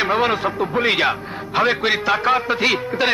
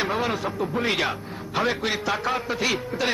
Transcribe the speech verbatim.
ભણવાનું સપનું ભૂલી જા. હવે કોઈની તાકાત નથી કે તને